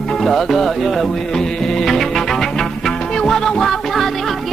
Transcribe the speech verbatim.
kaga ilawe